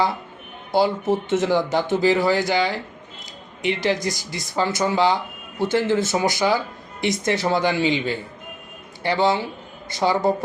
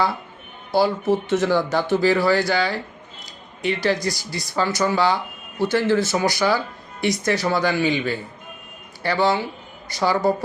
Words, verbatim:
অল্প উত্তেজনার ধাতু বের হয়ে যায়। ইরিটাইল ডিসফাংশন বা উত্তেজনিত সমস্যার স্থায়ী সমাধান মিলবে এবং সর্ব